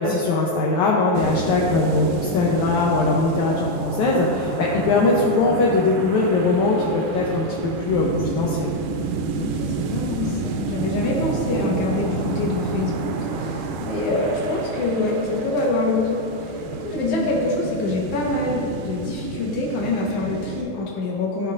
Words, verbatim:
C'est sur Instagram, hein, les hashtags comme Instagram ou alors littérature française, bah, ils permettent souvent en fait, de découvrir des romans qui peuvent être un petit peu plus euh, confidentiels. J'avais jamais pensé à regarder du côté de Facebook. Et euh, je pense que ouais, ça peut avoir l'autre. Je veux dire quelque chose, c'est que j'ai pas mal de difficultés quand même à faire le tri entre les recommandations.